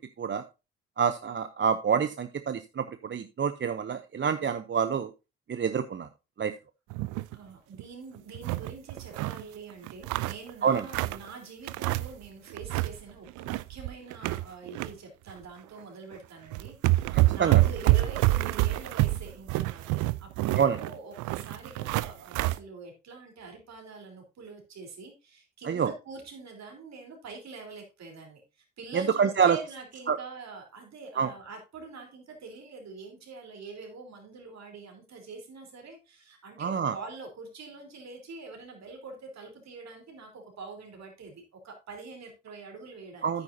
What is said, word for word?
కూడా ఆ స ఆ బాడీ సంకేతాలు ఇస్తున్నప్పటికి కూడా ఇగ్నోర్ చేయడం వల్ల ఎలాంటి అనుభవాలు మీరు ఎదుర్కొన్నారు లైఫ్‌లో? ఆ! దీని దీని గురించి చెప్పాలి అంటే నేను నా అవునండి. నా జీవితంలో నేను ఫేస్ చేసిన ఒక ముఖ్యమైన ఆహ్, ఇది చెప్తాను. దాంతో మొదలుపెడతానండి. ఖచ్చితంగా నాకు అండి. ఇరవై తొమ్మిది ఏళ్ల వయసే ఇంకా నాది. అప్పుడు అవునండి. ఒక్కసారిగా అసలు ఎట్లా అంటే అరిపాదాల నొప్పులొచ్చేసి కింద అయ్యో! కూర్చున్న దాన్ని నేను పైకి లేవలేకపోయేదాన్ని. పిల్లలు ఎందుకంటే చూస్తే అలా స్ స నాకింకా అదే ఆ! ఆహ్, అప్పుడు నాకింకా తెలియలేదు. ఏం చేయాలో ఏవేవో మందులు వాడి అంత చేసినా సరే అంటే ఆ! హాల్‌లో కుర్చీలోంచి లేచి ఎవరైనా బెల్ కొడితే తలుపు తీయడానికి నాకొక పావుగంట పట్టేది. ఒక పదిహేను, ఇరవై అడుగులు వేయడానికి. అవును.